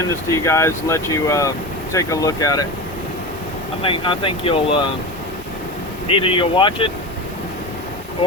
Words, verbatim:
this to you guys, let you uh, take a look at it. I think I think you'll uh, either you'll watch it